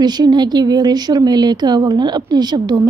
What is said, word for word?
प्रश्न है कि वीरेश्वर मेले का वर्णन अपने शब्दों में